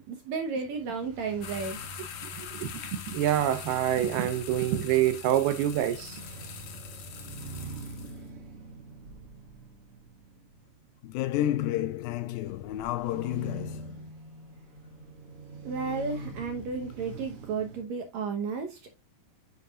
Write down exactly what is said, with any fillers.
It's been really long time, guys. Yeah, hi, I'm doing great. How about you guys? We're doing great, thank you. And how about you guys? Well, I'm doing pretty good to be honest.